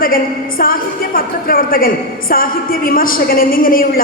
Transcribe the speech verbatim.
സാഹിത്യ പത്രപ്രവർത്തകൻ, സാഹിത്യ വിമർശകൻ എന്നിങ്ങനെയുള്ള